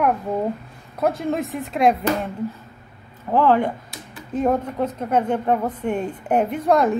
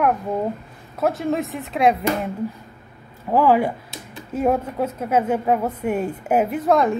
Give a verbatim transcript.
Por favor, continue se inscrevendo. Olha, e outra coisa que eu quero dizer pra vocês é visualize.